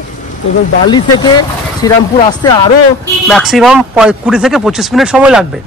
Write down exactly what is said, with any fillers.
এবং বালি থেকে শ্রীরামপুর আসতে আরও ম্যাক্সিমাম কুড়ি থেকে পঁচিশ মিনিট সময় লাগবে।